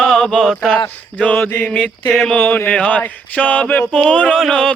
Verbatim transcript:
নীরবতা যদি মিথ্যে মনে হয় সব পুরনো